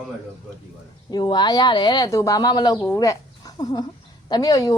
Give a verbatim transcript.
ဘာမှလုပ်တော့ကြည့်ပါလားယူသွားရတယ်တဲ့သူဘာမှမလုပ်ဘူးတဲ့တမီးကိုယူ